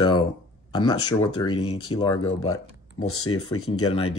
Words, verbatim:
So I'm not sure what they're eating in Key Largo, but we'll see if we can get an idea.